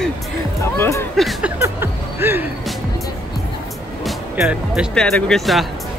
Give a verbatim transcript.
Apa? Kan, hashtag ada aku kisah.